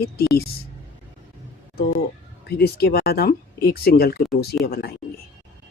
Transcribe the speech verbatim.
तीस। तो फिर इसके बाद हम एक सिंगल क्रोशिया बनाएंगे।